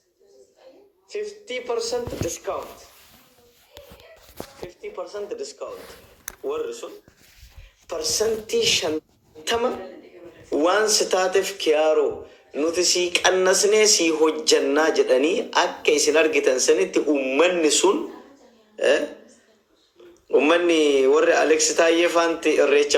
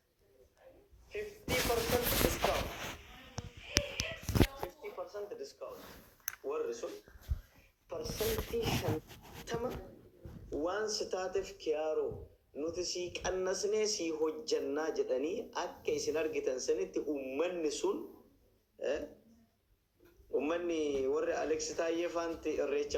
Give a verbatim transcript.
fifty percent discount. fifty percent discount. Warrisun percentage shantama waan sitaateef kiyaaroo nuti sii qannasnee sii hojjannaa jedhanii akka isin argitan sanitti ummanni sun eh ummanni warri Alex Taayee faanti irreecha